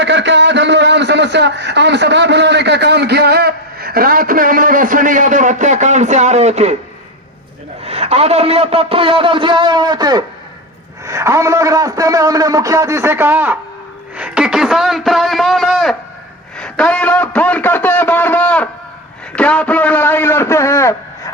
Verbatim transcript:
करके आज हम लोग आम समस्या आम सभा बुलाने का काम किया है। रात में हम लोग अश्विनी यादव हत्याकांड से आ रहे थे, आदरणीय पप्पू यादव जी आए हुए थे। हम लोग रास्ते में हमने मुखिया जी से कहा कि किसान त्राहिमाम है। कई लोग फोन करते हैं बार बार कि आप लोग लड़ाई लड़ते हैं,